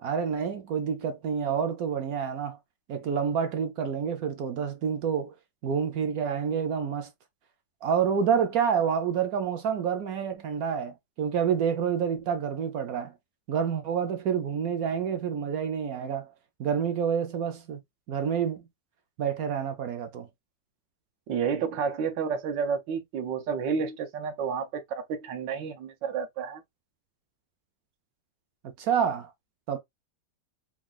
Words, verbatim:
अरे नहीं, कोई दिक्कत नहीं है, और तो बढ़िया है ना। एक लंबा ट्रिप कर लेंगे फिर तो, दस दिन तो घूम फिर के आएंगे एकदम मस्त। और उधर क्या है, वहाँ उधर का मौसम गर्म है या ठंडा है? क्योंकि अभी देख रहे हो इधर इतना गर्मी पड़ रहा है। गर्म होगा तो फिर घूमने जाएंगे फिर मजा ही नहीं आएगा। गर्मी की वजह से बस घर में ही बैठे रहना पड़ेगा तो। यही तो खासियत है वैसे जगह की कि वो सब हिल स्टेशन है, तो वहाँ पे काफी ठंडा ही हमेशा रहता है। अच्छा, तब